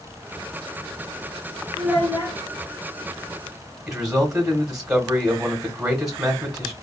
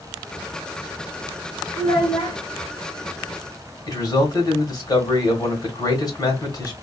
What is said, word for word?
It resulted in the discovery of one of the greatest mathematicians